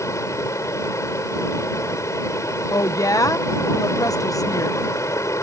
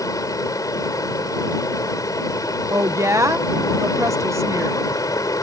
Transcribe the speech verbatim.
Oh yeah? I'm a Presto smear.